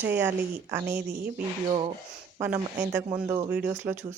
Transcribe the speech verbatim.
చేయాలి అనేది వీడియో మనం ఇంతకుముందు వీడియోస్లో చూసి